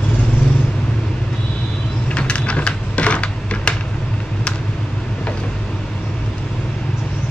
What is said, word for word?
(no speech)